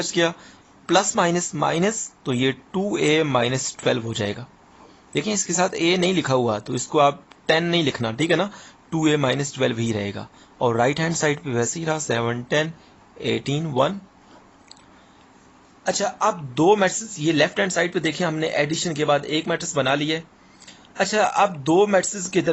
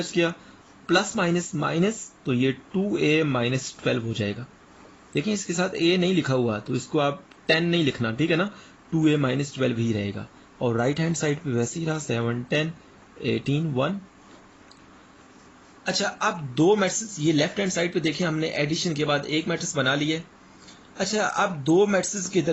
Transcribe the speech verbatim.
किया, plus minus minus, तो ये टू ए माइनस ट्वेल्व हो जाएगा। देखिए इसके साथ ए नहीं लिखा हुआ तो इसको आप टेन नहीं लिखना, ठीक है ना, टू ए माइनस ट्वेल्व ही रहेगा। और राइट हैंड साइड पे वैसे ही रहा, सेवन टेन एटीन वन। अच्छा, अब दो मैट्रिक्स, ये लेफ्ट हैंड साइड पे देखिए हमने एडिशन के बाद एक मैट्रिक्स बना लिया है। अच्छा, अब दो मैट्रिक्स के